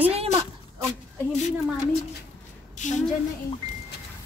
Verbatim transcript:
Hindi na, ma oh, hindi na mami. Nandyan na eh.